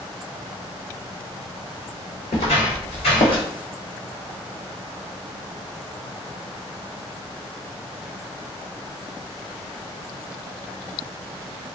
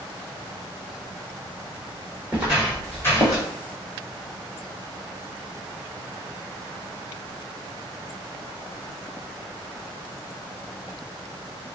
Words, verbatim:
(no speech)